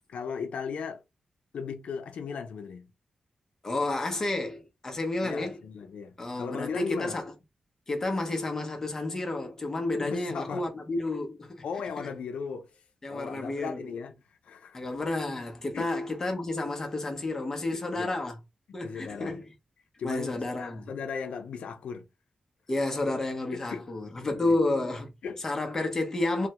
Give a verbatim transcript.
Kalau Italia lebih ke A C Milan sebenarnya. Oh, A C, A C Milan Iya, ya. A C Milan ya. Oh, Kalau Bang berarti Dilan kita gimana? sa- kita masih sama satu San Siro, cuman bedanya yang aku Sama. warna biru, Oh, yang warna biru. yang Oh, warna agak berat ini biru. ya. Agak berat. Kita kita masih sama satu San Siro, masih saudara Iya, lah. masih saudara. Cuman Masih saudara. saudara yang nggak bisa akur. Ya, saudara yang nggak bisa akur. Betul. Sarah Percetiamo